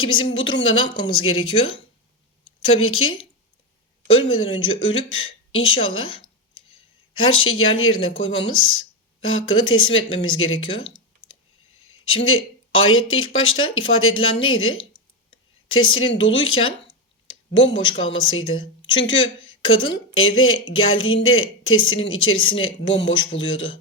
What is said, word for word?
Bizim bu durumda ne yapmamız gerekiyor? Tabii ki ölmeden önce ölüp inşallah her şeyi yerli yerine koymamız ve hakkını teslim etmemiz gerekiyor. Şimdi ayette ilk başta ifade edilen neydi? Testinin doluyken bomboş kalmasıydı. Çünkü kadın eve geldiğinde testinin içerisini bomboş buluyordu.